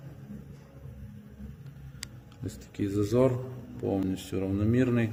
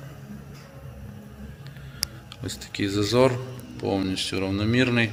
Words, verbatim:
Ось такий зазор, повністю рівномірний.